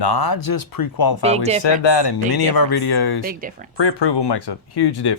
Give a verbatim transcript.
not just pre-qualified. We've difference. said that in Big many difference. of our videos. Big difference. Pre-approval makes a huge difference.